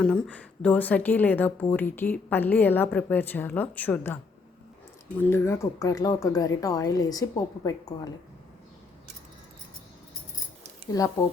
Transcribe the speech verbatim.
మనం దోశకి లేదా పూరికి పల్లి ఎలా ప్రిపేర్ చేయాలో చూద్దాం. ముందుగా కుక్కర్లో ఒక గరిట ఆయిల్ వేసి పోపు పెట్టుకోవాలి. ఇలా పోపు